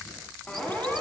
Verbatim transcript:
(no speech)